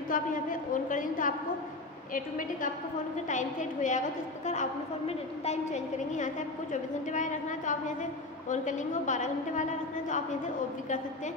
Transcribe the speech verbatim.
तो आप यहाँ पे ऑन कर देंगे तो आपको ऑटोमेटिक आपका फ़ोन का टाइम सेट हो जाएगा। तो इस प्रकार आप अपने फ़ोन में टाइम चेंज करेंगे। यहाँ से आपको चौबीस घंटे वाला रखना है तो आप यहाँ से ऑन कर लेंगे, और बारह घंटे वाला रखना है तो आप यहाँ से ऑफ भी कर सकते हैं।